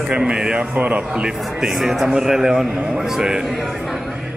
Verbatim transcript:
Que media por uplifting. Sí, está muy Rey León, ¿no? Sí.